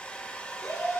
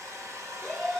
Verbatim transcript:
(no speech)